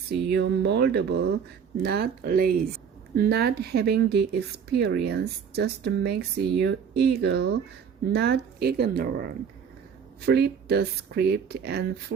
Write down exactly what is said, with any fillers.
you're moldable, not lazy. Not having the experience just makes you eager, not ignorant. Flip the script and